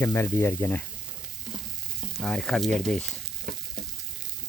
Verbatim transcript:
Mükemmel bir yer gene. Harika bir yerdeyiz.